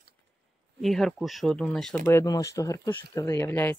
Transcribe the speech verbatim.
И горкушу одну нашла, бо я думала, что горкуша, то виявляється